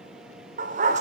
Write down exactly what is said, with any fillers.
(no speech)